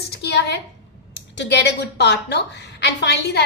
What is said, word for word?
किया है to get a good partner, and finally that